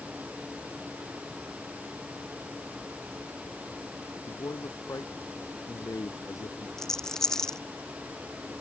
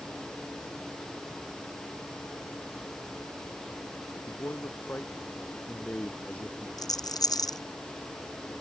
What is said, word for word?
The boy looked frightened, and made as if he